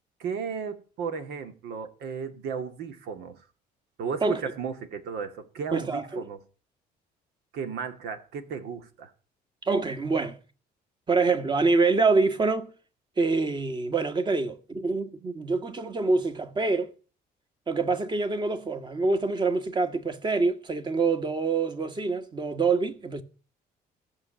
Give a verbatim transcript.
¿Qué, por ejemplo, eh, de audífonos? Tú Ok, escuchas música y todo eso. ¿Qué pues está. audífonos, qué marca, qué te gusta? Ok, bueno. Por ejemplo, a nivel de audífono, eh, bueno, ¿qué te digo? Yo escucho mucha música, pero lo que pasa es que yo tengo dos formas. A mí me gusta mucho la música tipo estéreo, o sea, yo tengo dos bocinas, dos Dolby,